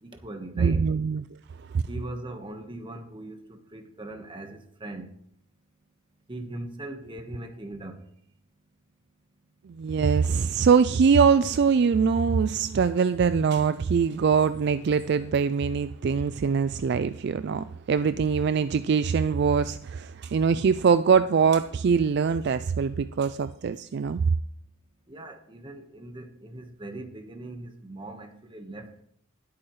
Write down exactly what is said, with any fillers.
equally, right? Mhm. He was the only one who used to treat Karan as his friend. He himself gave him a kingdom. Yes. So he also, you know, struggled a lot. He got neglected by many things in his life, you know. Everything, even education was, you know, he forgot what he learned as well because of this, you know. Yeah, even in the in his very beginning, his mom actually left